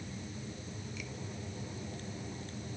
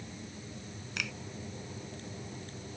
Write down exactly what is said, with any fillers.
(no speech)